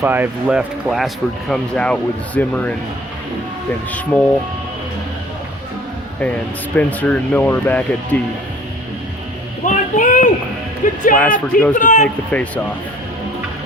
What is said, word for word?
Five left, Glassford comes out with Zimmer and then Schmoll, and Spencer and Miller back at D. Come on, Blue! Good job! Glassford goes to take the face off.